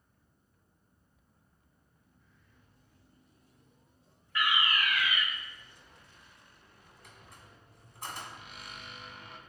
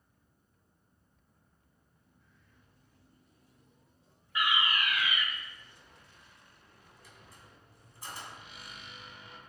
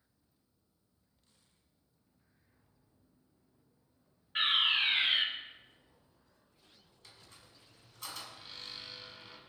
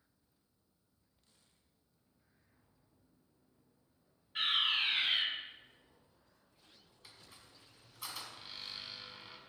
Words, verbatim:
(no speech)